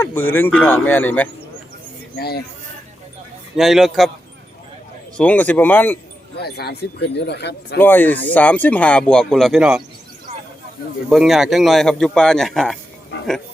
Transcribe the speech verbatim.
มือนึงพี่น้องแม่นี่ไหมใหญ่ใหญ่เลยครับสูงก็สิประมาณร้อยสามสิบขึ้นอยู่แล้วครับร้อยสามสิบห้าบวกกูละพี่น้องเบิ่งยากจังหน่อยครับอยู่ป่าหญ้า